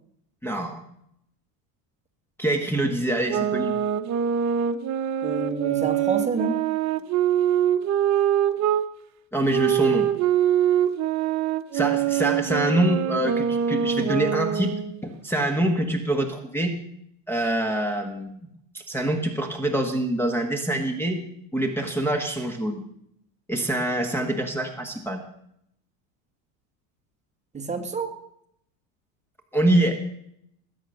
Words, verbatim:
Non. Qui a écrit l'Odyssée? Allez, c'est connu. Euh, c'est un français, non? Non, mais je veux son nom. Ça, ça, c'est un nom euh, que, tu- que je vais te donner un type. C'est un nom que tu peux retrouver. euh, c'est un nom que tu peux retrouver dans une, dans un dessin animé où les personnages sont jaunes. Et c'est un, c'est un des personnages principaux. C'est Samson? On y est.